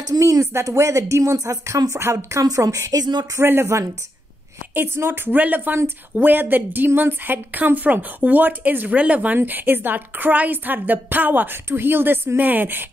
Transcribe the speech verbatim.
means that where the demons has come from, have come from is not relevant. It's not relevant where the demons had come from. What is relevant is that Christ had the power to heal this man.